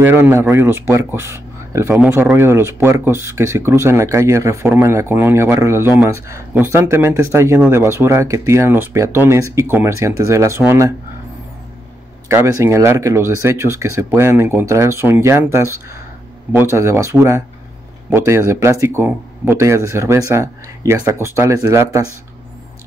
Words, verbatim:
Estuvieron en Arroyo Los Puercos, el famoso Arroyo de los Puercos que se cruza en la calle Reforma en la colonia Barrio Las Lomas, constantemente está lleno de basura que tiran los peatones y comerciantes de la zona. Cabe señalar que los desechos que se pueden encontrar son llantas, bolsas de basura, botellas de plástico, botellas de cerveza y hasta costales de latas.